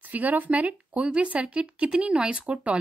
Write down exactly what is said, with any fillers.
figure of merit, कोई भी circuit कितनी नॉइज को टॉलरेट